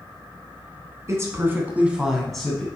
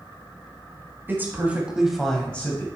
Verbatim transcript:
"It's perfectly fine," said the